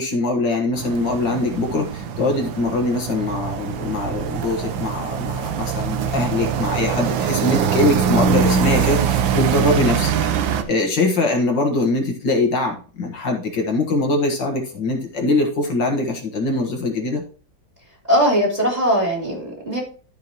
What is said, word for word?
المقابلة يعني مثلًا المقابلة عندِك بُكرة، تقعدي تتمرّني مثلًا مع مع جوزِك مع مع مثلًا أهلِك، مع أي حد، بحيث إن أنتِ كإنِّك في مقابلة رسمية كده بتدرّبي نَفْسِك. آآ شايفة إن برضه إن أنتِ تلاقي دعم من حد كده، ممكن الموضوع ده يساعدِك في إن أنتِ تقلّلي الخوف اللي عندِك عشان تقدّمي الوظيفة الجديدة؟ آه، هي بصراحة يعني م هي